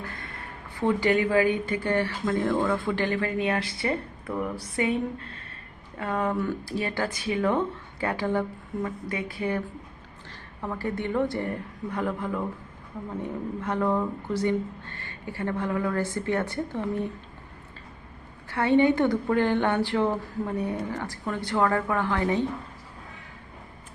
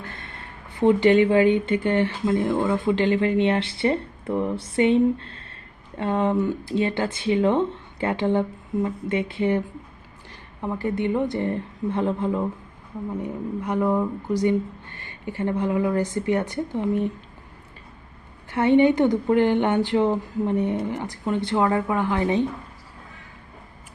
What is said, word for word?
Food delivery থেকে মানে ওরা ফুড ডেলিভারি নিয়ে আসছে, তো সেম ইয়েটা ছিল, ক্যাটালগ দেখে আমাকে দিল যে ভালো ভালো মানে ভালো কুজিন, এখানে ভালো ভালো রেসিপি আছে। তো আমি খাই নাই, তো দুপুরে লাঞ্চও মানে আজকে কোনো কিছু অর্ডার করা হয় নাই।